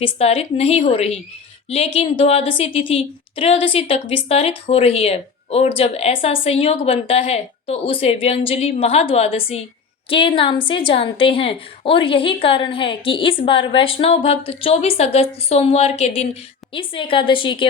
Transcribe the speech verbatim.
विस्तारित नहीं हो रही, लेकिन द्वादशी तिथि त्रयोदशी तक विस्तारित हो रही है। और जब ऐसा संयोग बनता है तो उसे व्यंजली महाद्वादशी के नाम से जानते हैं। और यही कारण है कि इस बार वैष्णव भक्त चौबीस अगस्त सोमवार के दिन इस एकादशी के